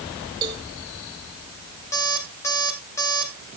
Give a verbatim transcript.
(no speech)